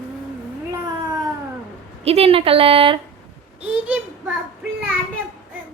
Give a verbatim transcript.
இது என்ன கலர்? இது